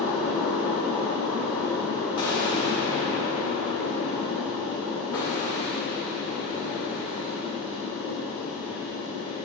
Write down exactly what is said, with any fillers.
(no speech)